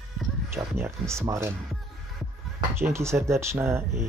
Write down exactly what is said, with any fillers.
ciapnie jakimś smarem. Dzięki serdeczne i